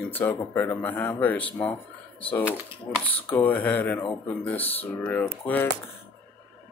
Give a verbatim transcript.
You can tell compared to my hand, very small. So let's go ahead and open this real quick.